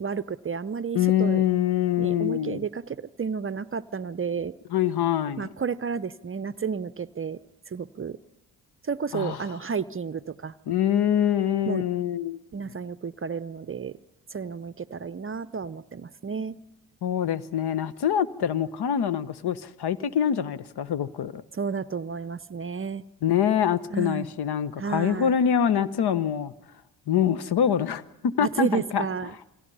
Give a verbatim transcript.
悪くて、あんまりうー外に思い切り出ん。かけるっていうのがなかったので、はいはまあ、い。これからですね、夏に向けてすごく、それこそあのハイキングとか、うーもうん。皆さんよく行かれるので、そういうのも行けたらいいなとは思ってますね。そうですね。夏だったらもうカナダなんかすごい最適なんじゃないですか、すごく。そうだと思いますね。ねえ、暑くないはい。し、なんかカリフォはルニアは夏はもう、もうすごいことだ。い。暑いなんですかか。